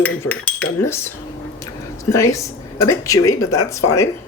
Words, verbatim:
for doneness. It's nice. A bit chewy, but that's fine.